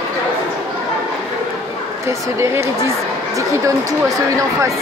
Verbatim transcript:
Qu'est-ce derrière ils disent, dis qu'il donne tout à celui d'en face.